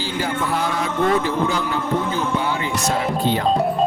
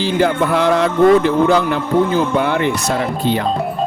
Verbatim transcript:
Indak baharago de urang na punyo bare sarang kiang.